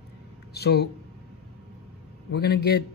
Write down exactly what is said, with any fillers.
So we're gonna get